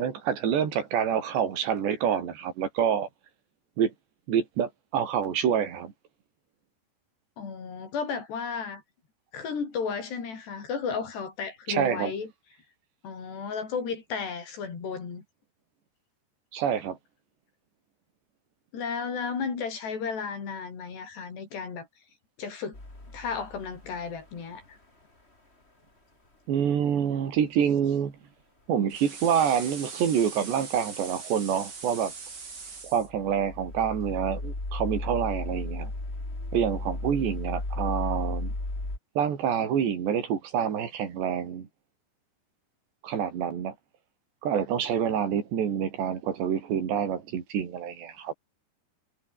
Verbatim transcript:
งั้นก็อาจจะเริ่มจากการเอาเข่าชันไว้ก่อนนะครับแล้วก็บิดบิดแบบเอาเข่าช่วยครับอ๋อก็แบบว่าครึ่งตัวใช่ไหมคะก็คือเอาเข่าแตะพื้นไว้ใช่ครับอ๋อแล้วก็วิดแต่ส่วนบนใช่ครับแล้วแล้วมันจะใช้เวลานานไหมอะคะในการแบบจะฝึกท่าออกกำลังกายแบบเนี้ยอืมจริงๆผมคิดว่ามันขึ้นอยู่กับร่างกายของแต่ละคนเนาะว่าแบบความแข็งแรงของกล้ามเนื้อเขามีเท่าไหร่อะไรอย่างเงี้ยอย่างของผู้หญิงอ่ะอ่าร่างกายผู้หญิงไม่ได้ถูกสร้างมาให้แข็งแรงขนาดนั้นนะก็อาจจะต้องใช้เวลานิดนึงในการกว่าจะวิดพื้นได้แบบจริงๆอะไรเงี้ยครับ